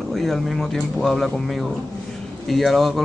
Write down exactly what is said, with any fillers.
y al mismo tiempo habla conmigo y dialoga con